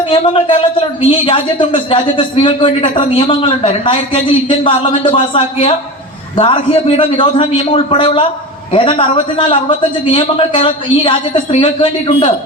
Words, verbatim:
നിയമങ്ങൾ കേരളത്തിലുണ്ട്. ഈ രാജ്യത്തുണ്ട്. രാജ്യത്തെ സ്ത്രീകൾക്ക് വേണ്ടിയിട്ട് എത്ര നിയമങ്ങളുണ്ട്. രണ്ടായിരത്തി അഞ്ചിൽ ഇന്ത്യൻ പാർലമെന്റ് പാസ്സാക്കിയ ഗാർഹിക പീഡന നിരോധന നിയമം ഉൾപ്പെടെയുള്ള ഏതാണ്ട് അറുപത്തിനാല് അറുപത്തഞ്ച് നിയമങ്ങൾ കേരള ഈ രാജ്യത്തെ സ്ത്രീകൾക്ക് വേണ്ടിയിട്ടുണ്ട്.